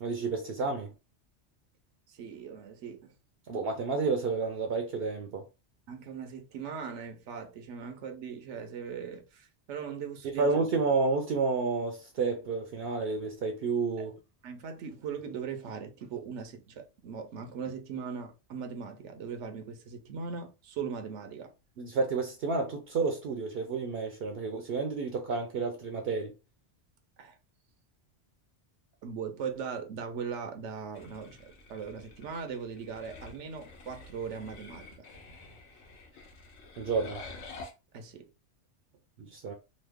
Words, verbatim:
Lo dici per questi esami? Sì, eh, sì. Boh, matematica lo sto preparando da parecchio tempo. Anche una settimana, infatti, cioè, manco a dire, cioè, se... però non devo Devi fare studiare un solo. ultimo, un ultimo step finale dove stai più... Ma infatti quello che dovrei fare è tipo una settimana, cioè, mo- manco una settimana a matematica, dovrei farmi questa settimana solo matematica. Devi farti questa settimana tu solo studio, cioè full immersion, perché sicuramente devi toccare anche le altre materie. Boh, e poi da, da quella, da una, cioè, allora, una settimana devo dedicare almeno quattro ore a matematica. Un giorno. Eh sì. Ci sta.